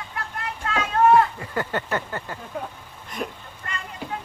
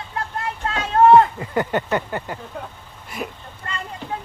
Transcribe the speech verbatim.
Maglagay tayo!